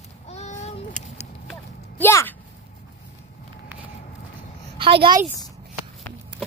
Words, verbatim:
Um, no. Yeah. Hi, guys.